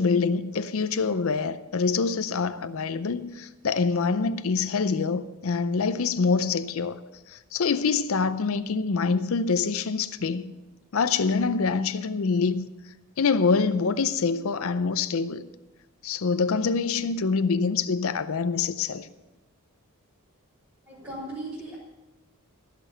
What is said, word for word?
building a future where resources are available, the environment is healthier, and life is more secure. So, if we start making mindful decisions today, our children and grandchildren will live in a world what is safer and more stable. So, the conservation truly begins with the awareness itself. I completely